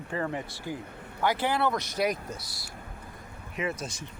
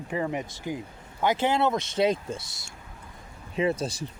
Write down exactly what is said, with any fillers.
pyramid scheme. I can't overstate this here at this